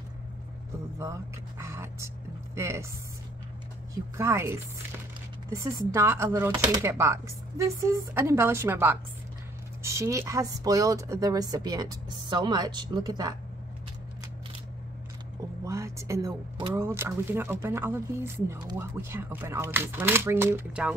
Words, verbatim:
Look at this. You guys, this is not a little trinket box. This is an embellishment box. She has spoiled the recipient so much. Look at that. What in the world? Are we going to open all of these? No, we can't open all of these. Let me bring you down